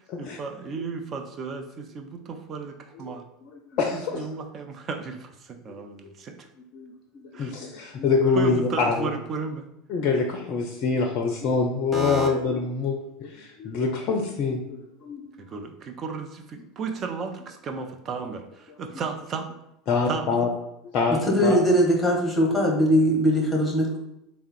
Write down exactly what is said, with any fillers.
Ele fato chorar assim, assim, muito fora de calma. Isso é uma rifação. هذا كله قال لك حوسين حوسون هذا المو قال لك حوسين كيكون في بويتر لاتركس كما في الطعام تا تا تا تا تدري هذا هذاك عارف شو وقع بلي بلي خرجنا